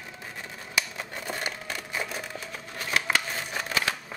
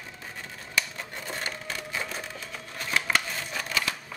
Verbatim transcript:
(no speech)